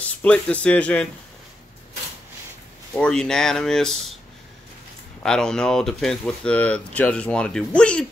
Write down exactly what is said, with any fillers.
split decision or unanimous. I don't know. Depends what the judges want to do. What are you